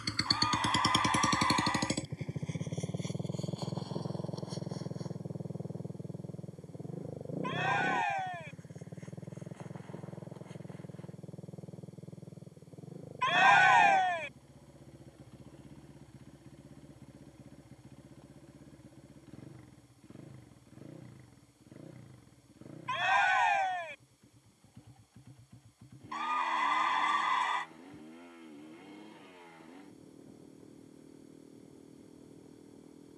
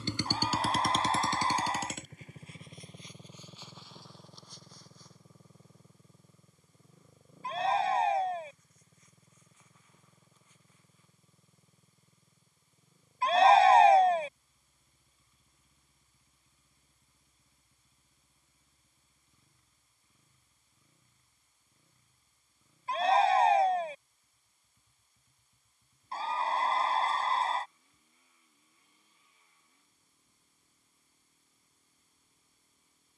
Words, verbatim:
(no speech)